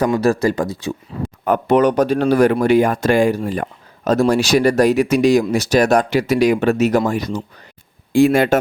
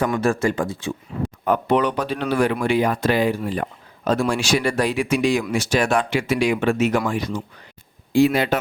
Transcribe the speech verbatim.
സമുദ്രത്തിൽ പതിച്ചു. അപ്പോളോ പതിനൊന്ന് വെറുമൊരു യാത്രയായിരുന്നില്ല, അത് മനുഷ്യൻ്റെ ധൈര്യത്തിൻ്റെയും നിശ്ചയദാർഢ്യത്തിൻ്റെയും പ്രതീകമായിരുന്നു. ഈ നേട്ടം